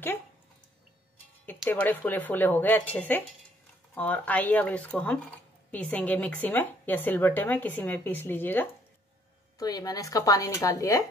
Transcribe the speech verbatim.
के इतने बड़े फूले फूले हो गए अच्छे से। और आइए अब इसको हम पीसेंगे मिक्सी में या सिलबट्टे में, किसी में पीस लीजिएगा। तो ये मैंने इसका पानी निकाल लिया है।